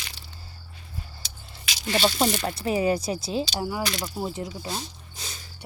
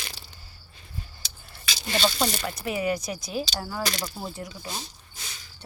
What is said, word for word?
இந்த பக்கம் கொஞ்சம் பச்சை பயிர் இறச்சாச்சு, அதனால் இந்த பக்கம் கொஞ்சம் இருக்கட்டும்.